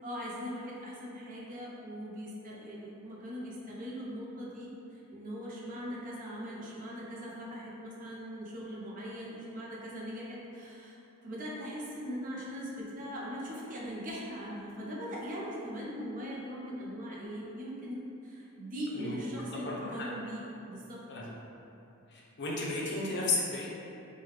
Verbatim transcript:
آه، عايزين الواحد أحسن حاجة وبيست يعني هُم كانوا بيستغلّوا النقطة دي، إن هو إشمعنى كذا عمل، إشمعنى كذا فتحت مثلًا شغل معيّن، إشمعنى كذا نجحت، فبدأت أحس إن أنا عشان أثبت لها أقول لها شُفتِ أنا نجحت عنها، فده بدأ يعمل كمان جوايا نوع من أنواع إيه، يمكن ضيق من إمم، الشخص اللي متّفق معاكِ. باقارن بيه، بالضبط. فعلًا. وأنتِ بقيتِ أنتِ نَفْسِك بقيتِ